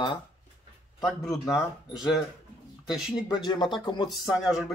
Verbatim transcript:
tak brudna, że ten silnik będzie ma taką moc ssania, że